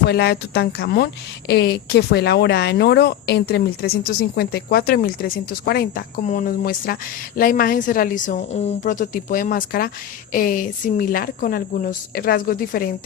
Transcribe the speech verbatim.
fue la de Tutankamón, eh, que fue elaborada en oro entre mil trescientos cincuenta y cuatro y mil trescientos cuarenta. Como nos muestra la imagen, se realizó un prototipo de máscara eh, similar con algunos rasgos diferentes.